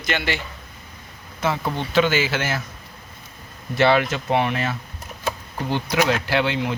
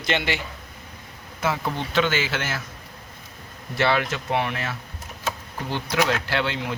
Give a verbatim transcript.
ਜਾਂਦੇ ਤਾਂ ਕਬੂਤਰ ਦੇਖਦੇ ਆ, ਜਾਲ 'ਚ ਪਾਉਣੇ ਆ। ਕਬੂਤਰ ਬੈਠਾ ਬਾਈ ਮੋਜ